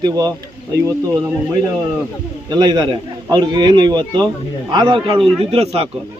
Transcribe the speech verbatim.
ಇವತ್ತು ನಮ್ಮ ಮಹಿಳೆಯರು ಎಲ್ಲ ಇದ್ದಾರೆ, ಅವ್ರಿಗೆ ಏನು ಇವತ್ತು ಆಧಾರ್ ಕಾರ್ಡ್ ಒಂದು ಇದ್ರೆ ಸಾಕು.